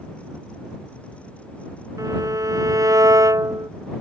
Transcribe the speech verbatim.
(no speech)